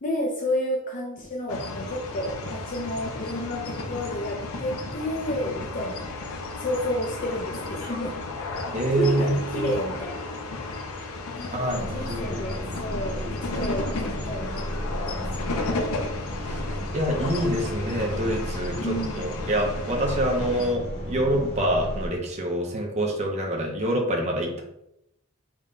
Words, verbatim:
で、そういう感じの、あの結構街のいろんなところでやってて、みたいな想像をしてるんですけど、えー、海が綺麗みたいな。はい。人生で、そう、一度行きたいなと思って。いや、いいですね、ドイツ、ちょっと。いや、私はあの、ヨーロッパの歴史を専攻しておきながら、ヨーロッパにまだ行った